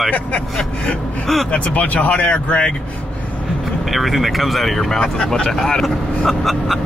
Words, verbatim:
That's a bunch of hot air, Greg. Everything that comes out of your mouth is a bunch of hot air.